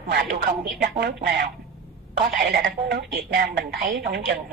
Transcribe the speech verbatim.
mà tôi không biết đất nước nào. Có thể là đất nước Việt Nam mình thấy không chừng